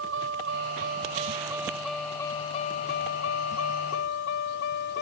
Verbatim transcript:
(no speech)